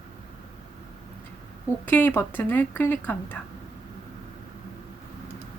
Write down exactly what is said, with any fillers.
오케이 버튼을 클릭합니다.